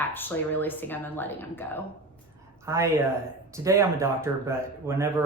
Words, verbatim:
actually releasing them and letting them go. I uh, today I'm a doctor, but whenever